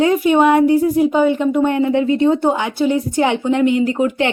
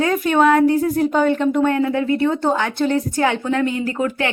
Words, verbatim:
Everyone, this is Shilpa, welcome to my another video. তো আজ চলে এসেছি আলপনার মেহেন্দি করতে।